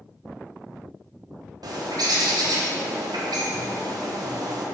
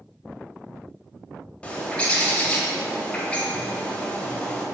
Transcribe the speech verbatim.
(no speech)